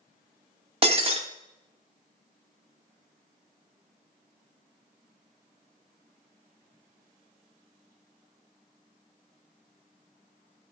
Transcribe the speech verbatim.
(no speech)